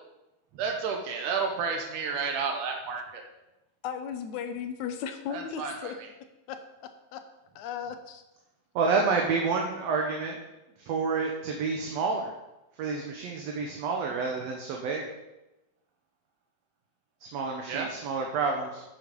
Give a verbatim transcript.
That's okay. That'll price me right out of that market. I was waiting for someone That's to fine say by me. Well, that might be one argument for it to be smaller, for these machines to be smaller rather than so big. Smaller machines, yeah. Smaller problems.